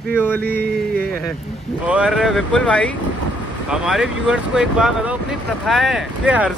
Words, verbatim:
होली ये है। और विपुल भाई, हमारे व्यूअर्स को एक बात बताओ, अपनी प्रथा है कि हर